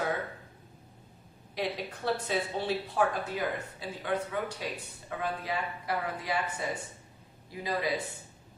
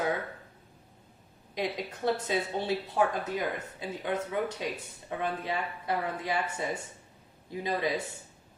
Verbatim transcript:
it eclipses only part of the Earth, and the Earth rotates around the, around the axis, you notice